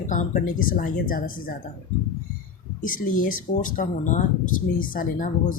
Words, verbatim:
काम करने की सलाहियत ज़्यादा से ज़्यादा हो। इसलिए स्पोर्ट्स का होना, उसमें हिस्सा लेना बहुत